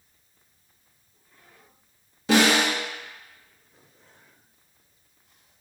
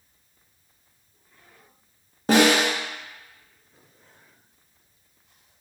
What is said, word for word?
(no speech)